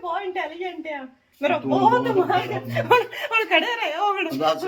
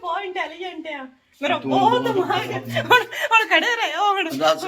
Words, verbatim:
ਬਹੁਤ ਇੰਟੈਲੀਜੈਂਟ ਆ ਮੇਰਾ ਬਹੁਤ ਦਿਮਾਗ ਹੁਣ ਹੁਣ ਖੜੇ ਰਹੇ ਹੋ ਹੁਣ